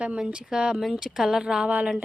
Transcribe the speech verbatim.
మంచిగా మంచి కలర్ రావాలంటే